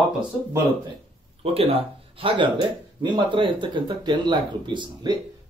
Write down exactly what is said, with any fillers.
ವಾಪಸ್ ಬರುತ್ತೆ. ಓಕೆನಾ? ಹಾಗಾದ್ರೆ ನಿಮ್ಮ ಹತ್ರ ಇರ್ತಕ್ಕಂಥ ಟೆನ್ ಲ್ಯಾಕ್ ರುಪೀಸ್ ನಲ್ಲಿ